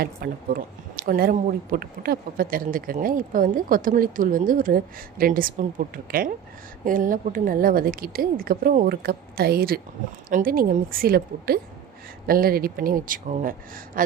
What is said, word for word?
Add பண்ண போகிறோம். கொஞ்ச நேரம் மூடி போட்டு போட்டு அப்பப்போ திறந்துக்கோங்க. இப்போ வந்து கொத்தமல்லி தூள் வந்து ஒரு ரெண்டு ஸ்பூன் போட்டிருக்கேன். இதெல்லாம் போட்டு நல்லா வதக்கிட்டு இதுக்கப்புறம் ஒரு கப் தயிர் வந்து நீங்கள் மிக்சியில் போட்டு நல்லா ரெடி பண்ணி வச்சுக்கோங்க.